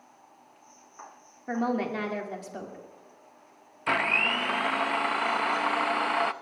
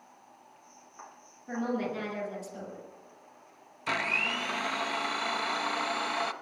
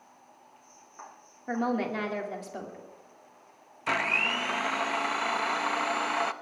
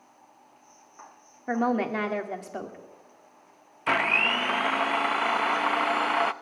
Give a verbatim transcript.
For a moment, neither of them spoke.